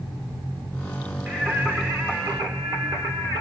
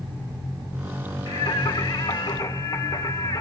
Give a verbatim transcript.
(no speech)